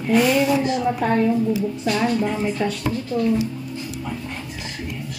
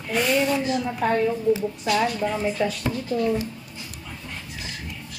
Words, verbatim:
Meron muna tayong bubuksan. Baka may cash dito.